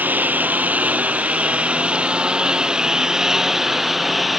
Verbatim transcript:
(no speech)